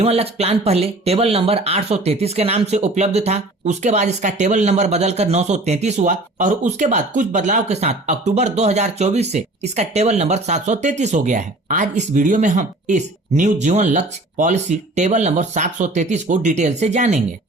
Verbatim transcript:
जीवन लक्ष्य प्लान पहले टेबल नंबर आठ सौ तैंतीस के नाम से उपलब्ध था, उसके बाद इसका टेबल नंबर बदलकर नौ सौ तैंतीस हुआ और उसके बाद कुछ बदलाव के साथ अक्टूबर दो हज़ार चौबीस से इसका टेबल नंबर सात सौ तैंतीस हो गया है। आज इस वीडियो में हम इस न्यू जीवन लक्ष्य पॉलिसी टेबल नंबर सात सौ तैंतीस को डिटेल से जानेंगे।